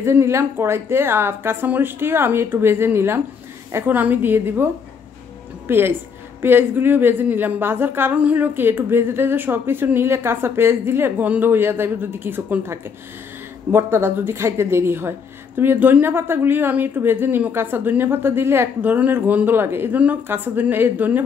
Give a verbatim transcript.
ভেজে নিলাম কড়াইতে, আর কাঁচামরিচটিও আমি একটু ভেজে নিলাম। এখন আমি দিয়ে দিব পেঁয়াজ, পেঁয়াজগুলিও ভেজে নিলাম। ভাজার কারণ হলো কি, একটু ভেজে টেজে সব কিছু নিলে কাঁচা পেঁয়াজ দিলে গন্ধ হইয়া যাবে যদি কিছুক্ষণ থাকে, ভর্তাটা যদি খাইতে দেরি হয়। তুমি ধনিয়া পাতাগুলিও আমি একটু ভেজে নিব। কাঁচা ধনিয়া পাতা দিলে এক ধরনের গন্ধ লাগে, এই জন্য কাঁচা ধনিয়া এই ধনিয়া